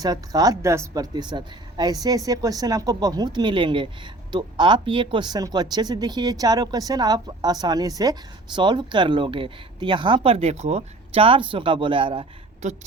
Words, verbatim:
का दस प्रतिशत। ऐसे ऐसे क्वेश्चन आपको बहुत मिलेंगे, तो आप ये क्वेश्चन को अच्छे से देखिए। ये चारों क्वेश्चन आप आसानी से सॉल्व कर लोगे। तो यहाँ पर देखो चार सौ का बोला जा रहा है, तो